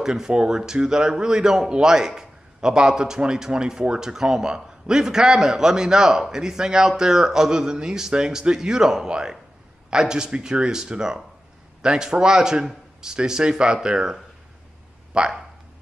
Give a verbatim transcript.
looking forward to that I really don't like about the twenty twenty-four Tacoma? Leave a comment, let me know. Anything out there other than these things that you don't like? I'd just be curious to know. Thanks for watching. Stay safe out there. Bye.